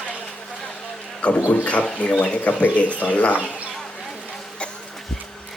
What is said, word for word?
ขอบคุณครับมีรางวัลให้กับพระเอกสอนราม